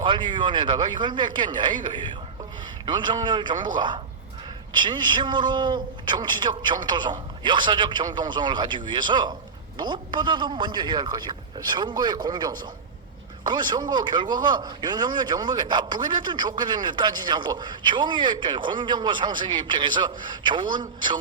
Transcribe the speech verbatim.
관리위원회에다가 이걸 맺겠냐 이거예요. 윤석열 정부가 진심으로 정치적 정토성, 역사적 정통성을 가지기 위해서 무엇보다도 먼저 해야 할 것이 선거의 공정성. 그 선거 결과가 윤석열 정부에게 나쁘게 됐든 좋게 됐든 따지지 않고 정의의 입장에서 공정과 상식의 입장에서 좋은 선거